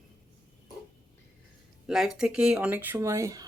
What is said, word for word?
live থেকেই অনেক সময়